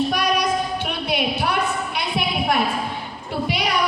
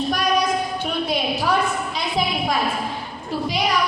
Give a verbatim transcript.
inspire us through their thoughts and sacrifice to pay our